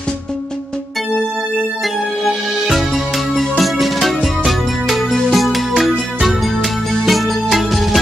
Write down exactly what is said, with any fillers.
(no speech)